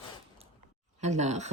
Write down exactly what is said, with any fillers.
Hala